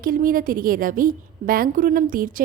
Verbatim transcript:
cycle మీద తిరిగే Ravi bank రుణం తీర్చే